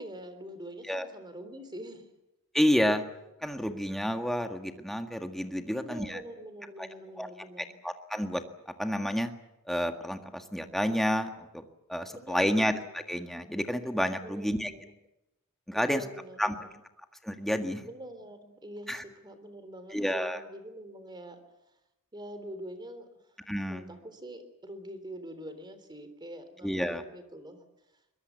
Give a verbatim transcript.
Ya, dua-duanya Iya. sama-sama rugi sih. Iya, kan rugi nyawa, rugi tenaga, rugi duit juga kan Bener ya, bener bener kan banyak bener uang bener yang kayak bener. dikeluarkan buat, apa namanya, eee, perlengkapan senjatanya, untuk, eee, supply-nya dan Betul. sebagainya. Jadi kan itu banyak Bener ruginya gitu. bener. Nggak ada yang Bener suka bener perang kan bener. kita tahu pasti terjadi. Bener, iya sih, Kak, bener banget Iya. sih. Jadi memang ya ya dua-duanya Mhm. menurut aku sih rugi kedua-duanya sih, kayak nggak Iya. fair gitu loh.